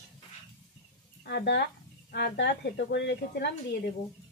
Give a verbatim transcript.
আদা আদা থেতো করে রেখেছিলাম দিয়ে দেব।